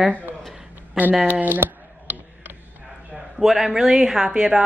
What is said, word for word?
And then what I'm really happy about